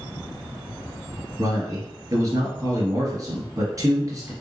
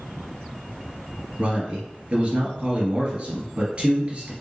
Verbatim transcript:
Ironically, it was not polymorphism, but two distinct